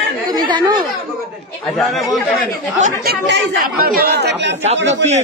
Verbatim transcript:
তুমি জানো? আচ্ছা